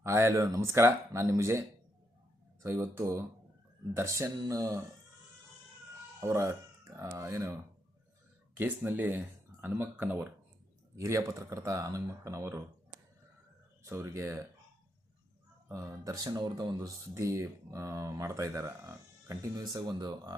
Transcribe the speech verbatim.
Hi hello ನಮಸ್ಕಾರ, ನಾನು ನಿಮ್ಮ ವಿಜಯ್. ಸೊ ಇವತ್ತು ದರ್ಶನ್ ಅವರ ಏನು ಕೇಸ್ನಲ್ಲಿ ಹನುಮಕ್ಕನವರು, ಹಿರಿಯ ಪತ್ರಕರ್ತ ಹನುಮಕ್ಕನವರು, ಸೊ ಅವರಿಗೆ ದರ್ಶನ್ ಅವ್ರದ್ದು ಒಂದು ಸುದ್ದಿ ಮಾಡ್ತಾ ಇದ್ದಾರೆ. ಕಂಟಿನ್ಯೂಸ್ ಆಗಿ ಒಂದು